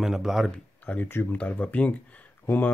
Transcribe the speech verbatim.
هنا بالعربي على اليوتيوب نتاع الفابينغ هما